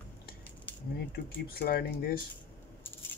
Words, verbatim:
We need to keep sliding this.